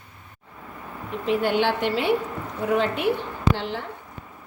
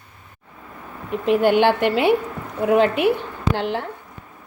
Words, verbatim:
இப்போ இது எல்லாத்தையுமே ஒரு வாட்டி நல்லா